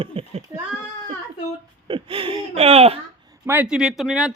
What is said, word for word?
ล่าสุดไม่จริตตัวนี้นะ